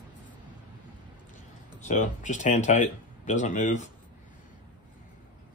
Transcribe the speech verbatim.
So just hand tight, doesn't move.